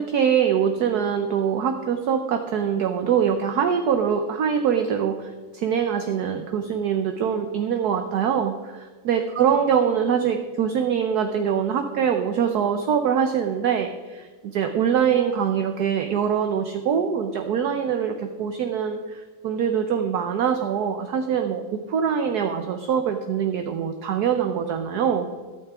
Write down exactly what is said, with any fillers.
특히 요즘은 또 학교 수업 같은 경우도 이렇게 하이브로 하이브리드로 진행하시는 교수님도 좀 있는 것 같아요. 네 그런 경우는 사실 교수님 같은 경우는 학교에 오셔서 수업을 하시는데 이제 온라인 강의 이렇게 열어 놓으시고 이제 온라인으로 이렇게 보시는 분들도 좀 많아서 사실은 뭐 오프라인에 와서 수업을 듣는 게 너무 당연한 거잖아요.